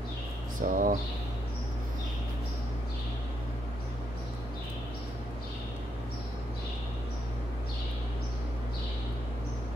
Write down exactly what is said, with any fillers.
So